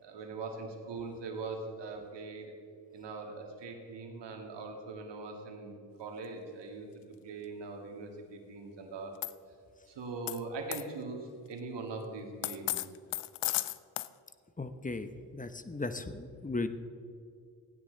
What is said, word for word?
Uh, when I was in schools, I was uh, played in our uh, state team, and also when I was in college, I used to play in our university teams and all. So I can choose any one of these games. Okay, that's that's great.